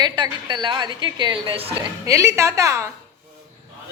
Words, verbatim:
Late ಆಗಿತ್ತಲ್ಲ ಅದಕ್ಕೆ ಕೇಳಿದೆ ಅಷ್ಟೇ. ಎಲ್ಲಿ ತಾತ?